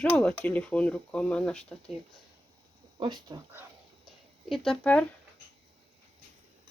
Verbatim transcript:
Жала телефон руками на штатив. Ось так. І тепер